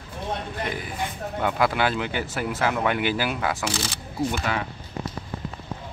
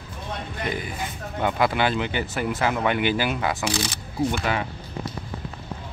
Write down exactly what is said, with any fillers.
và phát na mới cái xây sam nó bay là nghề nhân đã xong cú ta